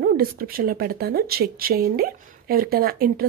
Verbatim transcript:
డిస్క్రిప్షన్లో పెడతాను, చెక్ చేయండి. ఎవరికైనా ఇంట్రెస్ట్